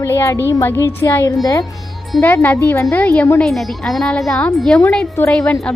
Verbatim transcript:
விளையாடி மகிழ்ச்சியாக இருந்த இந்த நதி வந்து யமுனை நதி. அதனால தான் யமுனை துறைவன்